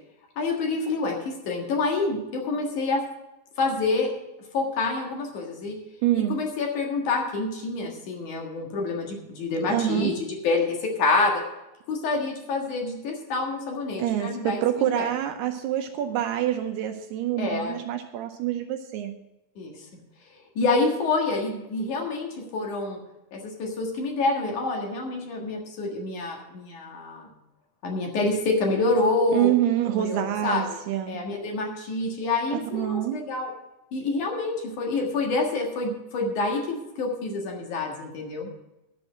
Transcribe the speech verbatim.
Aí eu peguei e falei: "Ué, que estranho". Então aí eu comecei a fazer focar em algumas coisas e e Hum. comecei a perguntar quem tinha, assim, algum problema de de Aham. dermatite, de pele ressecada, que gostaria de fazer de testar o meu sabonete É, pra me você foi dar esse feedback. procurar as suas cobaias, vamos dizer assim, humanas É. mais próximas de você. Isso. E aí foi, aí e realmente foram essas pessoas que me deram, eh: "Olha, realmente minha minha psorí minha minha a minha pele seca melhorou, Uhum, o meu", sabe, rosácea. eh, "a minha dermatite", e aí eu falei: "Nossa, Aham. legal". E e realmente foi e foi dessa foi foi daí que que eu fiz as amizades, entendeu?